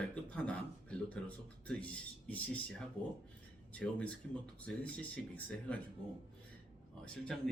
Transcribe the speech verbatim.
끝판왕 벨로테로 소프트 이 씨씨하고 제오미 스킨보톡스 일 씨씨 믹스 해가지고 어, 실장님